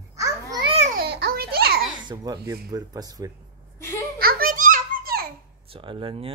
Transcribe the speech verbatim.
Apa? Apa dia? Sebab dia berpassword. Apa dia? Apa dia? Soalannya